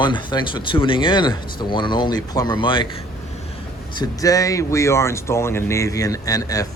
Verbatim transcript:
Thanks for tuning in. It's the one and only Plumber Mike. Today we are installing a Navien N F